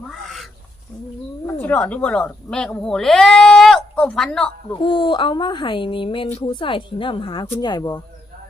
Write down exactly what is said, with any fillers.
มันสิหลอดหรือบ่หลอดแม่ก็โหแล้วก็ฟันเนาะผู้เอามาให้นี่แม่นผู้ชายที่นำหาคุณยายบ่